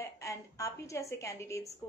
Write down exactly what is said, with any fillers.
and आप ही जैसे candidates को